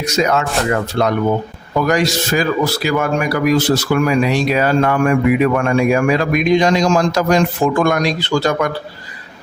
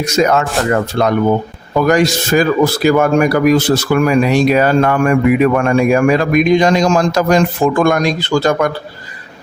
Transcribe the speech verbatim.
एक से आठ तक फिलहाल वो। और गाइस फिर उसके बाद मैं कभी उस स्कूल में नहीं गया, ना मैं वीडियो बनाने गया। मेरा वीडियो जाने का मन था, फिर फ़ोटो लाने की सोचा, पर